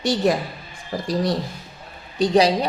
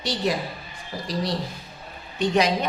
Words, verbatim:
tiga seperti ini. Tiga ini